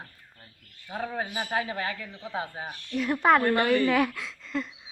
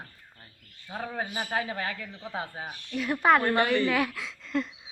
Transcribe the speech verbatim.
ঘরের বাড়ি না তাই না ভাই আগে কথা আছে পারল না